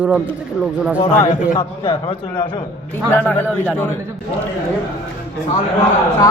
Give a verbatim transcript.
দূরান্ত থেকে লোকজন আসে তিনটা না গেলে